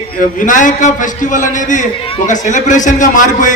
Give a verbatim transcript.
Vinayaka festival అనేది ఒక celebration గా మారిపోయింది.